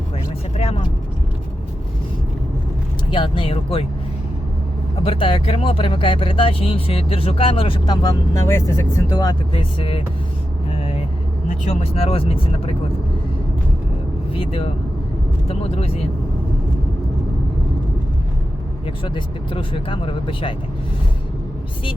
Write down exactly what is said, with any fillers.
Рухаємося прямо. Я однією рукою обертаю кермо, перемикаю передачі, іншою держу камеру, щоб там вам навести, закцентувати десь е, е, на чомусь на розмітці, наприклад, відео. Тому, друзі, якщо десь підтрушую камеру, вибачайте. Всі